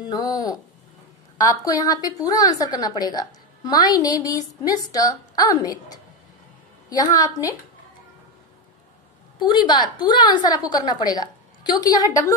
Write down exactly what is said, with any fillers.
No, आपको यहाँ पे पूरा आंसर करना पड़ेगा। My name is mister Amit. यहाँ आपने पूरी बात, पूरा आंसर आपको करना पड़ेगा, क्योंकि यहाँ डब्ल्यू